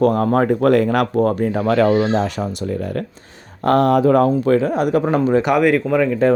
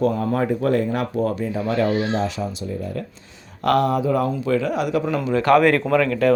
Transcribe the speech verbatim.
போ உங்கள் அம்மா வீட்டுக்கு போல் எங்கன்னா போ அப்படின்ற மாதிரி அவர் வந்து ஆஷா வந்து சொல்லிடுறாரு. அதோட அவங்க போய்ட்டு அதுக்கப்புறம் நம்ம காவேரி குமரன் கிட்டே